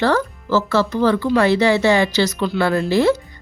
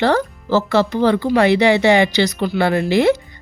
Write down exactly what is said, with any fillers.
దాంట్లో ఒక కప్పు వరకు మైదా అయితే యాడ్ చేసుకుంటున్నానండి.